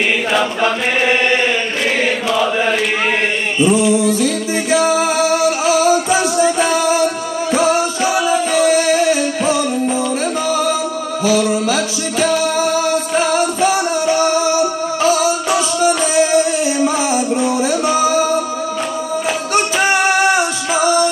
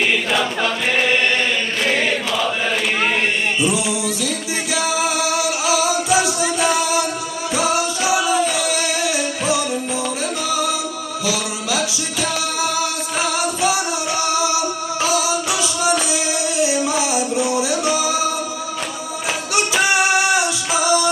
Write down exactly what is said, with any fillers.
روز دیگر آتش زدن کاشانه پر نور ما حرمت شکست در خانه را آن دشمن مغرور ما